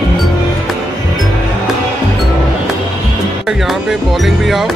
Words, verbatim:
यहाँ पे बॉलिंग भी आओ।